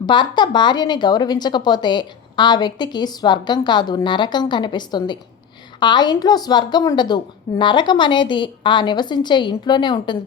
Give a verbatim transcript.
భర్త భార్యని గౌరవించకపోతే ఆ వ్యక్తికి స్వర్గం కాదు నరకం కనిపిస్తుంది. ఆ ఇంట్లో స్వర్గం ఉండదు, నరకం అనేది ఆ నివసించే ఇంట్లోనే ఉంటుంది